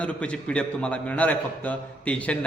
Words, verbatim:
रुपयाची P D F तुम्हाला मिळणार आहे. फक्त टेन्शन